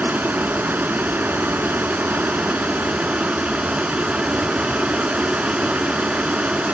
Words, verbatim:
(no speech)